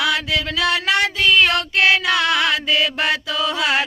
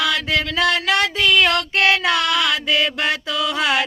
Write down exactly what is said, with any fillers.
देव नदियों के ना देव तोहर